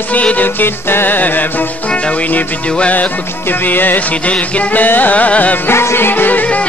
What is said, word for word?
سيد الكتاب داويني بدواك وكتب يا سيد الكتاب.